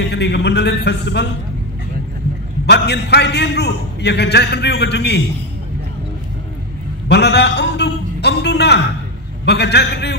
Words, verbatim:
Kini ke Mundalit Festival. Bat ngin pai dien ru ya ke jai penriu ke jungi. Balada omdu omdu na baga jai penriu